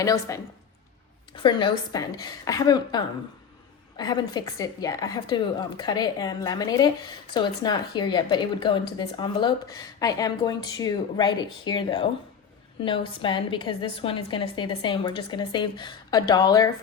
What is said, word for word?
no spend. For no spend, I haven't um I haven't fixed it yet. I have to um, cut it and laminate it, so it's not here yet, but it would go into this envelope. I am going to write it here though, no spend, because this one is going to stay the same. We're just going to save a dollar